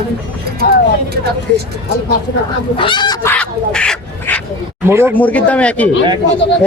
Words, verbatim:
মোরগ মুরগির দাম একই।